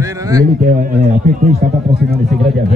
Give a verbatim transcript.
Ele que é, é, a P T está patrocinando esse grande evento.